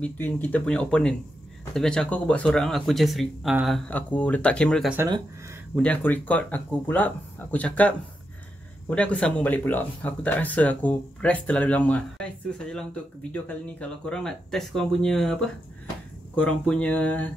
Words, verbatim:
between kita punya opponent. Tapi macam aku, aku buat seorang, aku just uh, aku letak kamera kat sana, kemudian aku record, aku pull up, aku cakap, kemudian aku sambung balik pull up. Aku tak rasa aku rest terlalu lama. Guys, itu sajalah untuk video kali ni. Kalau korang nak test korang punya apa, korang punya